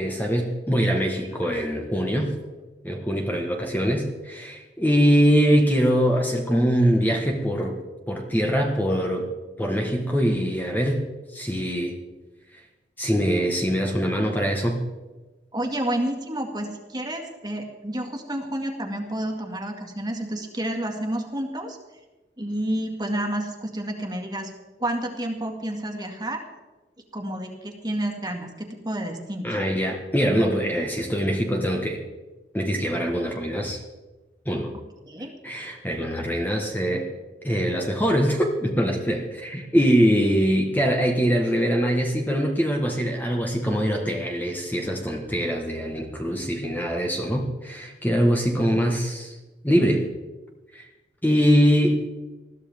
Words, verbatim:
¿sabes? Voy a ir a México en junio, en junio para mis vacaciones. Y quiero hacer como un viaje por, por tierra, por, por México y a ver si, si me, si me das una mano para eso. Oye, buenísimo, pues si quieres, eh, yo justo en junio también puedo tomar vacaciones, entonces si quieres lo hacemos juntos y pues nada más es cuestión de que me digas cuánto tiempo piensas viajar y como de qué tienes ganas, qué tipo de destinos. Ah, ya. Mira, no, pues eh, si estoy en México tengo que... Me tienes que llevar algunas ruinas. Uno. Ok. Algunas ruinas, eh, eh, las mejores, no las peores. Y claro, hay que ir al Rivera Maya, sí, pero no quiero algo así, algo así como ir a hoteles y esas tonteras de all inclusive y nada de eso, ¿no? Quiero algo así como más libre. Y